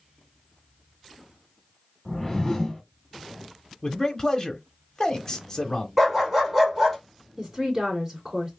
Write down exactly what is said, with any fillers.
With great pleasure. Thanks, said Rom. His three daughters, of course,